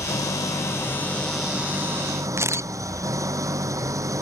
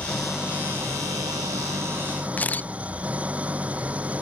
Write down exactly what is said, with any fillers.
(no speech)